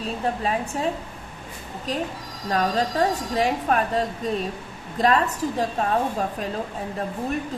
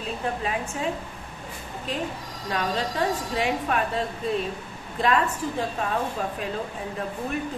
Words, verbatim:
Leave the blank side. Okay. Now Ratan's grandfather gave grass to the cow, buffalo and the bull to